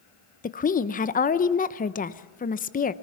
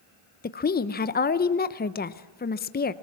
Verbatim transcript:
The queen had already met her death from a spear.